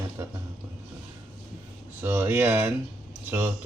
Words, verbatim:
So, ayan. So,